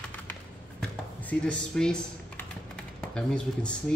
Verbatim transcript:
See this space? That means we can sleep.